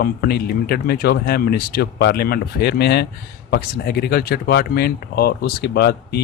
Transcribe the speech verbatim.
company limited में job है, ministry of parliament affair में है, पाकिस्तान एग्रीकल्चर डिपार्टमेंट, और उसके बाद पी